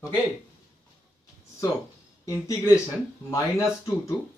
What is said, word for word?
Okay, so integration minus two to